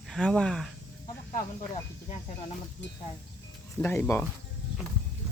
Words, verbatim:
หาว่าเขาบอกเก่ามันบริเอากิจการใช้ตอนนั้นมันพืชใช้ได้บ่